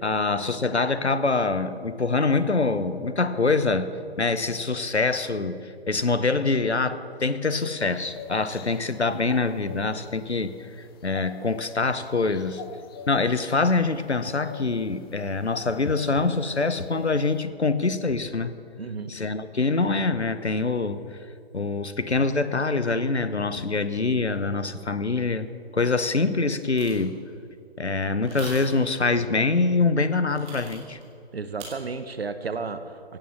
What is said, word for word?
a sociedade acaba empurrando muito, muita coisa, né? Esse sucesso, esse modelo de, ah, tem que ter sucesso, ah, você tem que se dar bem na vida, ah, você tem que é, conquistar as coisas. Não, eles fazem a gente pensar que é, a nossa vida só é um sucesso quando a gente conquista isso, né? Uhum. Sendo que não é, né? Tem o, os pequenos detalhes ali, né? Do nosso dia a dia, da nossa família, coisas simples que é, muitas vezes nos faz bem e um bem danado pra gente. Exatamente, é aquela